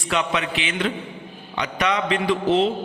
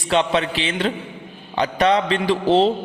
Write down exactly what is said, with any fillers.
इसका परकेंद्र अतः बिंदु O